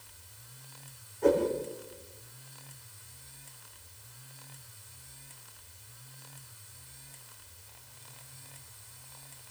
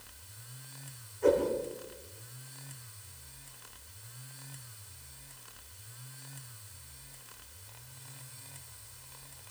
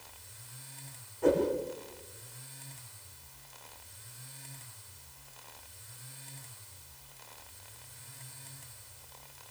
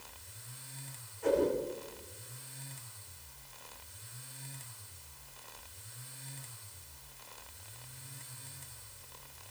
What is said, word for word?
(no speech)